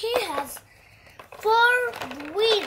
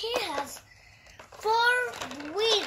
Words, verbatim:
He has four wheels.